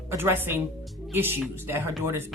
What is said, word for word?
addressing issues that her daughter's